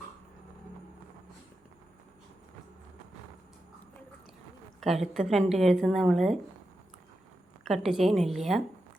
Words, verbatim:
കഴുത്ത് ഫ്രണ്ട് കഴുത്ത് നമ്മൾ കട്ട് ചെയ്യുന്നില്ല,